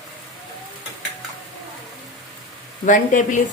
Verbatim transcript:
one table